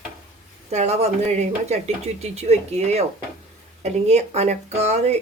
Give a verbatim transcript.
തിള വന്നു കഴിയുമ്പോൾ ചട്ടി ചുറ്റിച്ച് വെക്കുകയോ അല്ലെങ്കിൽ അനക്കാതെ